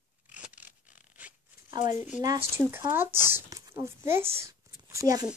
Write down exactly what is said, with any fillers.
our last two cards of this. We have an